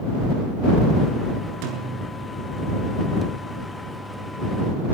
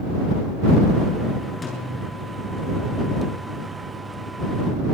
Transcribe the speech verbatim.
(no speech)